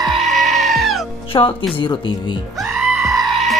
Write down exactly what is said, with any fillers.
Shoutout kay Zero T V.